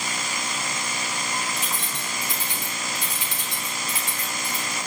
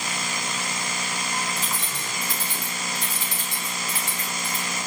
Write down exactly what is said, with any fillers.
(no speech)